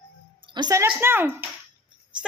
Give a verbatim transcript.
Usa nak now.